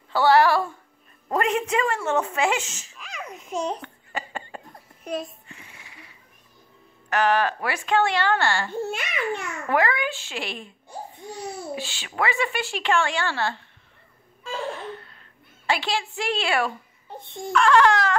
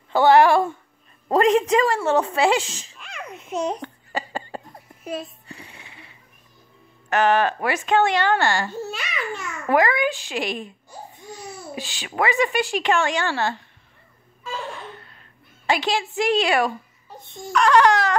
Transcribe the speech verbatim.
Hello? What are you doing, little fish? Fish. Fish. Uh, where's Caliana? No, no. Where is she? she? Where's the fishy Caliana? I can't see you. Ah!